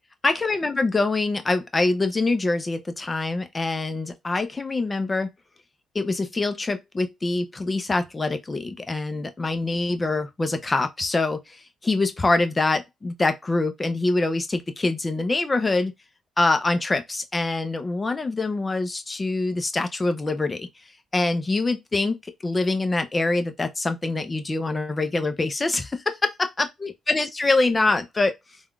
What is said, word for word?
I can remember going I I lived in New Jersey at the time, and I can remember it was a field trip with the Police Athletic League, and my neighbor was a cop, so he was part of that that group, and he would always take the kids in the neighborhood, uh, on trips, and one of them was to the Statue of Liberty, and you would think living in that area that that's something that you do on a regular basis, but it's really not, but